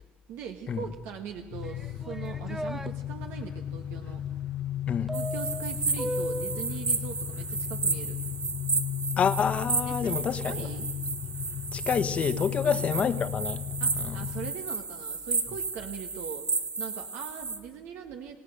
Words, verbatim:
で、飛行機うん。から見ると、その、私あんま時間がないんだけど、東京の。うん。東京スカイツリーとディズニーリゾートがめっちゃ近く見える。え、あー、でもそれ確かに近い？近いし、東京が狭いからね。あ、あ、それでなのかな。そういう飛行機から見ると、なんか、あー、ディズニーランド見え